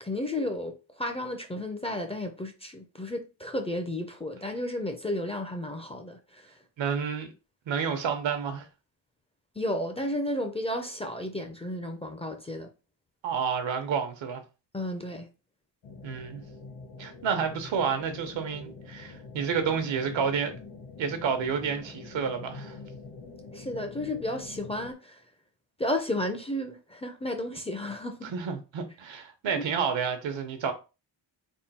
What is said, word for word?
肯定是有夸张的成分在的，但也不是只不是特别离谱，但就是每次流量还蛮好的。能能有商单吗？有，但是那种比较小一点，就是那种广告接的。啊，软广是吧？嗯，对。嗯，那还不错啊，那就说明你这个东西也是搞点，也是搞得有点起色了吧？是的，就是比较喜欢，比较喜欢去卖东西。那也挺好的呀，就是你找